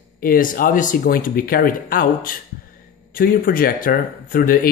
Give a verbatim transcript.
is obviously going to be carried out to your projector through the